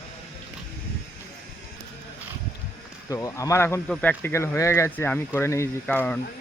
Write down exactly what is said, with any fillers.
তো আমার এখন তো প্র্যাকটিক্যাল হয়ে গেছে, আমি করে নিয়েছি, কারণ